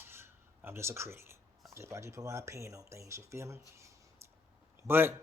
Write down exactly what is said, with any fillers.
I'm just a critic. I just, I just put my opinion on things, you feel me? But